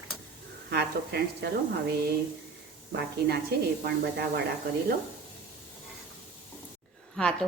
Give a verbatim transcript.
હા તો ફ્રેન્ડ્સ ચાલો હવે બાકીના છે એ પણ બધા વડા કરી લો. હા તો